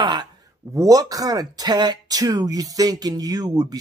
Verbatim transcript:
What kind of tattoo you thinking you would be